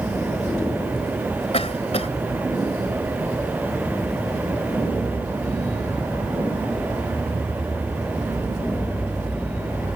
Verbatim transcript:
(no speech)